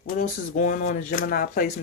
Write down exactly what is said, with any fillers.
What else is going on in Gemini placement?